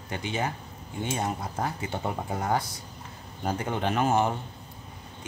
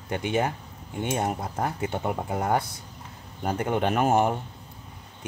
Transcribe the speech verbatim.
Jadi ya, ini yang patah ditotol pakai las. Nanti kalau udah nongol